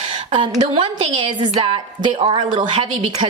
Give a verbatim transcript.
Um, the one thing is, is that they are a little heavy because